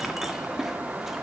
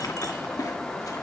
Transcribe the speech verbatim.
(no speech)